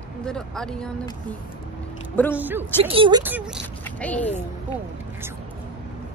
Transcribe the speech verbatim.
Little Audie on the beat. Chicky, wiki, wiki. Hey. Oh.